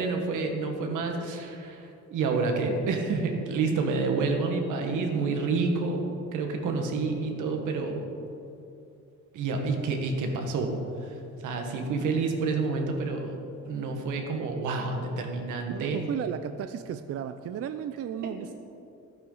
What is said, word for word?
no fue, no fue más. ¿Y ahora qué? Listo, me devuelvo a mi país, muy rico, creo que conocí y todo, pero ¿y, y, qué, y qué pasó? O sea, sí fui feliz por ese momento, pero no fue como, wow, determinante. No fue la, la catarsis que esperaban. Generalmente uno... Es...